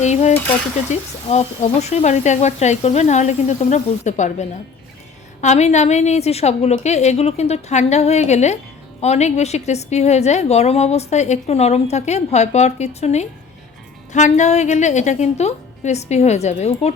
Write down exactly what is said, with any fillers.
এইভাবে potato chips অবশ্যই বাড়িতে একবার ট্রাই করবে, নাহলে কিন্তু তোমরা বুঝতে পারবে না। আমি নামিয়ে নিয়েছি সবগুলোকে। এগুলো কিন্তু ঠান্ডা হয়ে গেলে অনেক বেশি ক্রিস্পি হয়ে যায়, গরম অবস্থায় একটু নরম থাকে, ভয় পাওয়ার কিচ্ছু নেই। ঠান্ডা হয়ে গেলে এটা কিন্তু ক্রিস্পি হয়ে যাবে। উপর